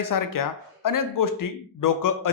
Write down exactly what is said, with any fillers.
सारख्या अनेक गोष्टी डोकं